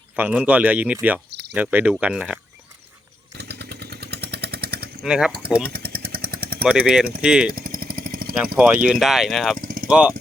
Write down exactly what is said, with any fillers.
ฝั่งนู้นก็เหลืออีกนิดเดียวเดี๋ยวไปดูกันนะครับนี่ครับผมบริเวณที่ยังพอยืนได้นะครับก็